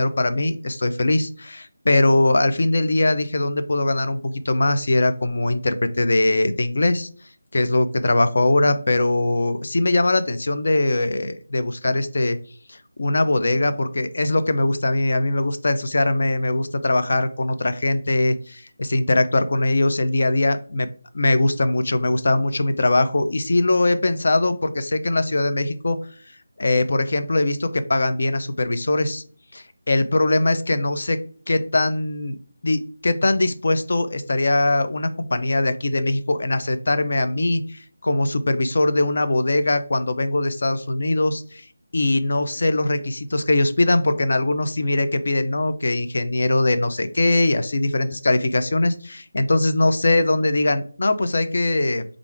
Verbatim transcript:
para mí, estoy feliz. Pero al fin del día dije, ¿dónde puedo ganar un poquito más? Y era como intérprete de, de inglés, que es lo que trabajo ahora, pero sí me llama la atención de, de buscar este, una bodega, porque es lo que me gusta a mí. A mí me gusta ensuciarme, me gusta trabajar con otra gente, este, interactuar con ellos el día a día. Me, me gusta mucho, me gustaba mucho mi trabajo. Y sí lo he pensado porque sé que en la Ciudad de México, eh, por ejemplo, he visto que pagan bien a supervisores. El problema es que no sé qué tan, di- qué tan dispuesto estaría una compañía de aquí de México en aceptarme a mí como supervisor de una bodega cuando vengo de Estados Unidos y no sé los requisitos que ellos pidan, porque en algunos sí miré que piden, no, que ingeniero de no sé qué y así diferentes calificaciones. Entonces no sé dónde digan, no, pues hay que